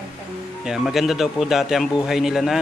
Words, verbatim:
Yeah, maganda daw po dati ang buhay nila na